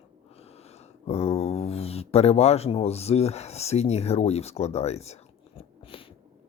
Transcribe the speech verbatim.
переважно з синіх героїв складається.